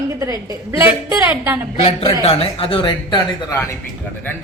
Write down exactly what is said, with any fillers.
Blood red ആണ് അത് red ആണ്, ഇത് റാണി പിങ്ക് ആണ്.